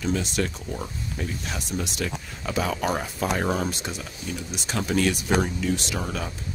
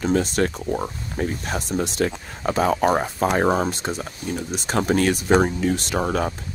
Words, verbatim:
optimistic or maybe pessimistic about R F firearms, because, you know, this company is a very new startup